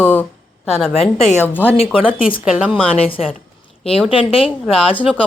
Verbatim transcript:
తన వెంట ఎవ్వరిని కూడా తీసుకెళ్ళడం మానేశాడు. ఏమిటంటే రాజులు ఒక